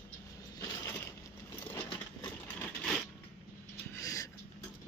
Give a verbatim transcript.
(no speech)